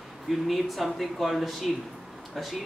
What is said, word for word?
you need something called a shield. A shield